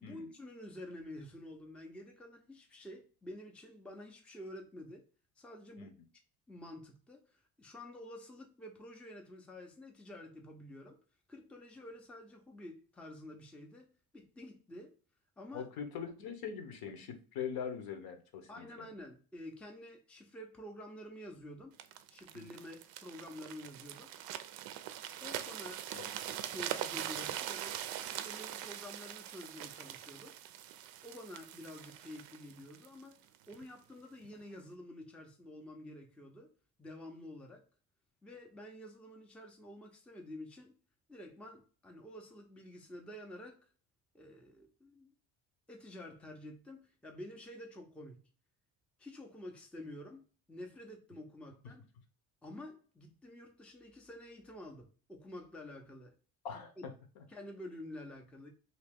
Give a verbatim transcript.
Bu hmm. üçünün üzerine mezun oldum ben. Geri kalan hiçbir şey benim için bana hiçbir şey öğretmedi. Sadece bu hmm. mantıktı. Şu anda olasılık ve proje yönetimi sayesinde e-ticaret yapabiliyorum. Kriptoloji öyle sadece hobi tarzında bir şeydi. Bitti gitti. Ama o kriptoloji şey gibi bir şeymiş. Şifreler üzerine çalıştığınız. Aynen aynen. Ee, kendi şifre programlarımı yazıyordum. Şifreleme programlarımı yazıyordum. En sonra programlarını çözmeye çalışıyordum. O bana birazcık keyifli geliyordu ama onu yaptığımda da yine yazılımın içerisinde olmam gerekiyordu. Devamlı olarak. Ve ben yazılımın içerisinde olmak istemediğim için direktman hani olasılık bilgisine dayanarak e, e-ticaret tercih ettim. Ya benim şey de çok komik. Hiç okumak istemiyorum. Nefret ettim okumaktan. Ama gittim yurt dışında iki sene eğitim aldım. Okumakla alakalı. Kendi bölümümle alakalı.